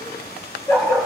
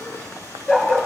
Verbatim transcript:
(no speech)